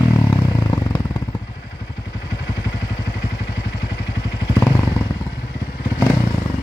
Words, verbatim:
(no speech)